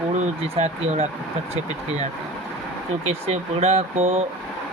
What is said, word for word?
पूर्व दिशा की ओर प्रक्षेपित किए जाते हैं, क्योंकि इससे उपग्रह को